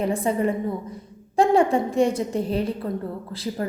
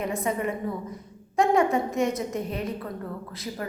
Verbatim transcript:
ಕೆಲಸಗಳನ್ನು ತನ್ನ ತಂದೆಯ ಜೊತೆ ಹೇಳಿಕೊಂಡು ಖುಷಿಪಡು